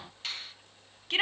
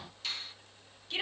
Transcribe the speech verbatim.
(no speech)